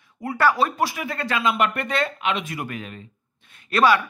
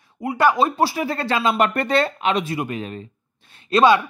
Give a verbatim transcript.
উল্টা ওই প্রশ্ন থেকে যা নাম্বার পেতে আরো জিরো পেয়ে যাবে। এবার